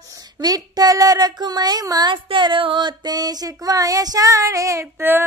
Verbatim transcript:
विठ्ठल रखुमाई मास्तर होते शिकवाया शाळेत.